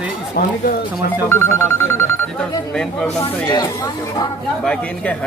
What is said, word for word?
इस समस्या को समाप्त किया जाए। मेन प्रॉब्लम तो ये है, बाकी इनके